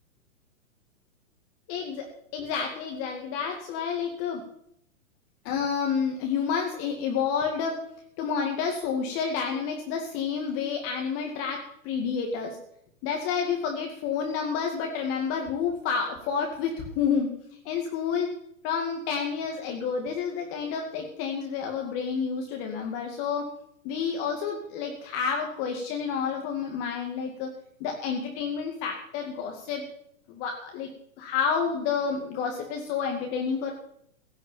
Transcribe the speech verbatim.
Ex- exactly, exactly. That's why, like, uh, um, humans e- evolved to monitor social dynamics the same way animal track predators. That's why we forget phone numbers but remember who fou- fought with whom in school from ten years ago. This is the kind of like things that our brain used to remember. So we also like have a question in all of our mind, like uh, the entertainment factor gossip, wha- like how the gossip is so entertaining for